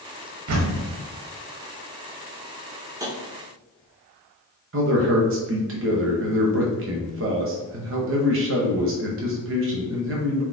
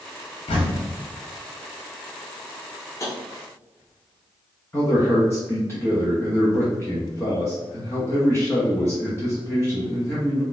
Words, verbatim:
How their hearts beat together and their breath came fast, and how every shadow was anticipation and every